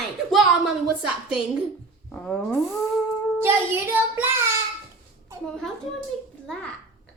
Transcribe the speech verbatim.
Whoa, Mummy, what's that thing? Oh. So you do black. Mom, how do I make black?